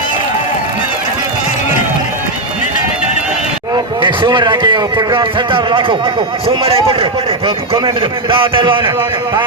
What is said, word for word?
सुमर राखे फुटबॉल सरदार लाखो सुमर है फुट गमे में दावत अलवान